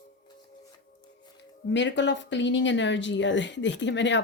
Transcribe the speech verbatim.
miracle of cleaning energy, देखिए मैंने आप